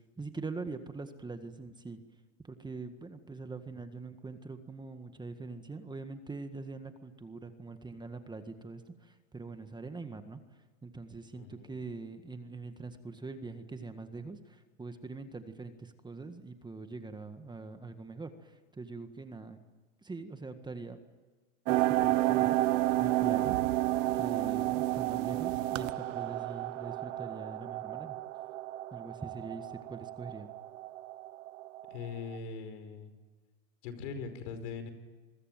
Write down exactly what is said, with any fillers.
Ni siquiera lo haría por las playas en sí, porque, bueno, pues a la final yo no encuentro como mucha diferencia. Obviamente, ya sea en la cultura, como tengan la playa y todo esto, pero bueno, es arena y mar, ¿no? Entonces siento que en, en el transcurso del viaje que sea más lejos, puedo experimentar diferentes cosas y puedo llegar a, a algo mejor. Entonces yo digo que nada, sí, o sea, optaría por, por mi playa, que está más lejos, y esta playa sí la disfrutaría de la mejor manera. Algo así sería. ¿Y usted cuál escogería? Eh, yo creería que las de Venezuela.